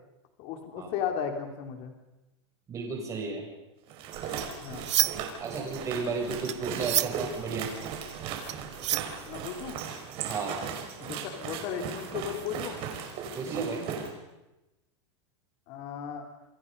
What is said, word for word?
उस उससे याद आया एकदम से मुझे। बिल्कुल सही है। अच्छा तेरी बारी तो कुछ पूछा अच्छा था, बढ़िया। हाँ पूछ ले भाई।